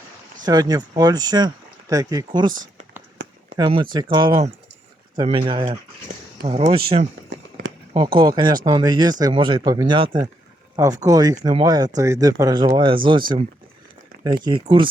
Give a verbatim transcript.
Сьогодні в Польщі такий курс. Кому цікаво, хто міняє гроші. У кого, звісно, вони є, то може і поміняти. А в кого їх немає, то йде переживає зовсім, який курс